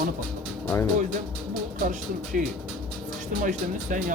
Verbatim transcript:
Onu patlatıyor. Aynen. O yüzden bu karıştırma şeyi, sıkıştırma işlemini sen yap.